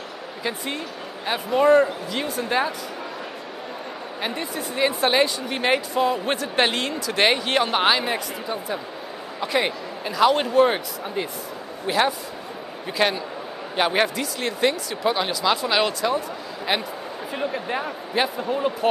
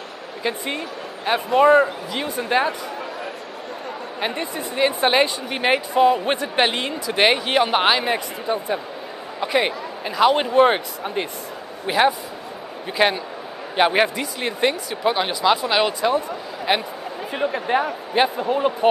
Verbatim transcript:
You can see I have more views than that. And this is the installation we made for Visit Berlin today here on the IMAX two thousand seven. Okay, and how it works on this? We have, you can, yeah, we have these little things you put on your smartphone, I will tell it. And if you look at there, we have the HoloPort.